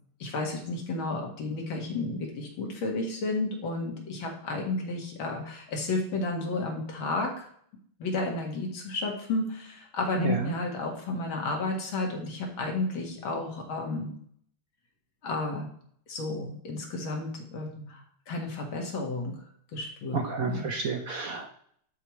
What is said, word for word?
Ich weiß jetzt nicht genau, ob die Nickerchen wirklich gut für mich sind und ich habe eigentlich äh, es hilft mir dann so am Tag wieder Energie zu schöpfen, aber nimmt mir Ja. halt auch von meiner Arbeitszeit und ich habe eigentlich auch, ähm, äh, so insgesamt, ähm, keine Verbesserung gespürt, Okay, ne? verstehe.